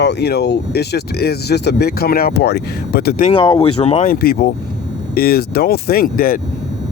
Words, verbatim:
you know, it's just it's just a big coming out party. But the thing I always remind people is don't think that